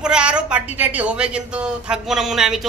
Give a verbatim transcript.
পরে আরো পার্টি টাটি হবে, কিন্তু থাকবো না মনে আমি।